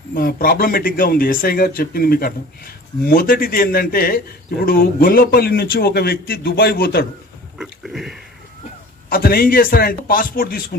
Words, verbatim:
ప్రాబ్లమేటిక్గా ఉంది. ఎస్ఐ గారు చెప్పింది మీకు అర్థం. మొదటిది ఏంటంటే, ఇప్పుడు గొల్లపల్లి నుంచి ఒక వ్యక్తి దుబాయ్ పోతాడు. అతను ఏం చేస్తాడంటే పాస్పోర్ట్ తీసుకుంటాడు.